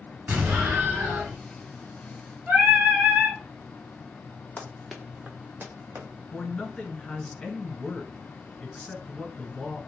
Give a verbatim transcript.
For nothing has any word except what the law